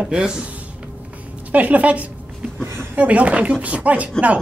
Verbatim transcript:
Yes. Special effects. There we go. Thank you. Right now.